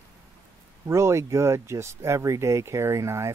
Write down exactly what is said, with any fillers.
Really good, just everyday carry knife.